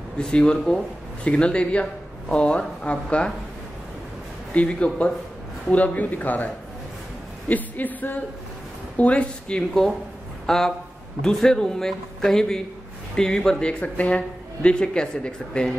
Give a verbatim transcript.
Receiver को signal दे दिया और आपका टीवी के ऊपर पूरा व्यू दिखा रहा है। इस इस पूरे स्कीम को आप दूसरे रूम में कहीं भी टीवी पर देख सकते हैं। देखिए कैसे देख सकते हैं।